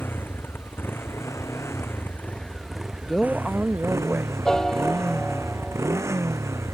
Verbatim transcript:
Go on your way.